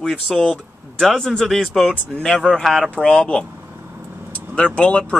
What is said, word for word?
We've sold dozens of these boats, never had a problem. They're bulletproof.